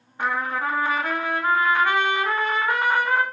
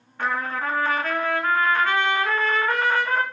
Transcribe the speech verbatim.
(no speech)